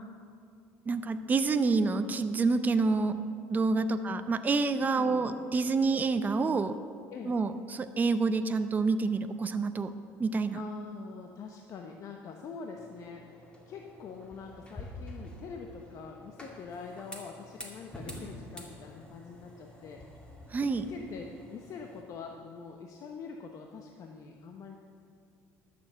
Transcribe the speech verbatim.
なんかディズニーのキッズ向けの動画とか、ま、映画をディズニー映画を、うん。もう、そ英語でちゃんと見てみるお子様と、みたいな。ああ、確かに。なんかそうですね。結構なんか最近テレビとか見せてる間は、私が何かできる時間みたいな感じになっちゃって、こうつけはい。て見せることは、もう一緒に見ることは確かにあんまり